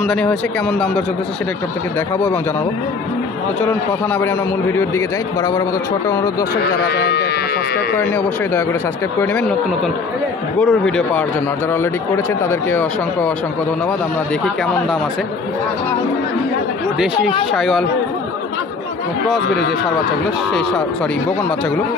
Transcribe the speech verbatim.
আমদানি হয়েছে, কেমন দাম দর চলতেছে সেটা একটু আপনাকে দেখাবো এবং জানাবো। তো চলুন কথা না বলে আমরা মূল ভিডিওর দিকে যাই। বরাবর মতো ছোট অনুরোধ দর্শক, যারা চ্যানেলটা এখনো সাবস্ক্রাইব করেননি অবশ্যই দয়া করে সাবস্ক্রাইব করে নেবেন নতুন নতুন গরুর ভিডিও পাওয়ার জন্য। আর যারা অলরেডি করেছেন তাদেরকে অসংখ্য অসংখ্য ধন্যবাদ। আমরা দেখি কেমন দাম আছে দেশি শাইওয়াল ক্রস ব্রিডের যে সার বাচ্চাগুলো, সেই সরি বকন বাচ্চাগুলো।